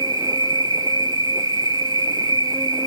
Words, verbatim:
(no speech)